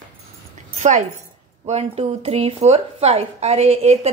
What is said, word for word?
five. one, two, three, four, five. अरे ए